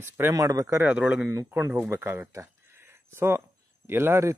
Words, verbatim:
Spray ಮಾಡ್ಬೇಕಾದ್ರೆ ಅದರೊಳಗೆ ನುಗ್ಕೊಂಡು ಹೋಗಬೇಕಾಗತ್ತೆ. ಸೊ ಎಲ್ಲ ರೀತಿ